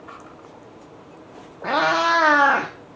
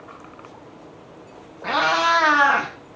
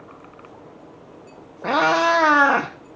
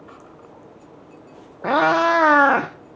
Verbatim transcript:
Ah!